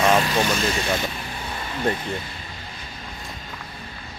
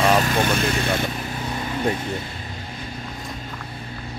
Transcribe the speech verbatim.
आपको मंदिर दिखाता हूँ, देखिए